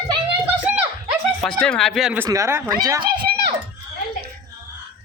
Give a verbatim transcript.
First time happy అనిపిస్తుంది కదా మంచిగా.